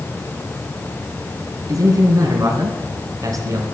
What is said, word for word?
Di sini sini nah, bahasa S yang